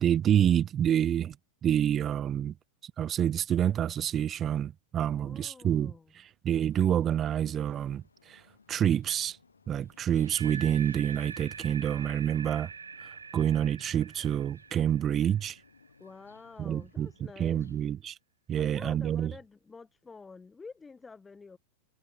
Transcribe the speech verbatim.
they did, the the um I would say the student association um of the school, Oh. they do organize um trips, like trips within the United Kingdom. I remember going on a trip to Cambridge. A Wow, trip that's to nice. Cambridge. Yeah, You must and have then had much fun. We didn't have any of